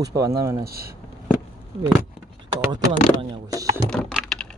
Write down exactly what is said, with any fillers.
오십 번 만나면은 씨 왜 어릴 때 만들어놨냐고 씨.